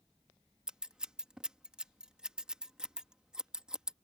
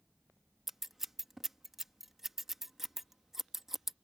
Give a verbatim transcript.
(no speech)